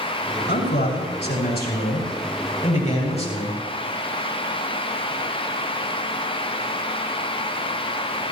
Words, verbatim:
"Uncle," said Master Yoda, and began listening.